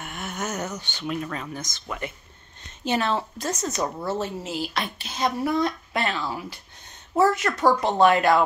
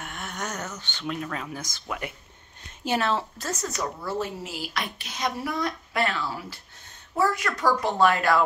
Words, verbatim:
I'll swing around this way. You know, this is a really neat, I have not found, where's your purple light out?